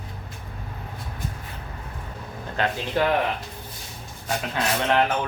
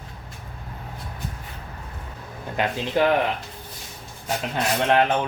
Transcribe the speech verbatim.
นะครับทีนี้ก็ตัดปัญหาเวลาเรา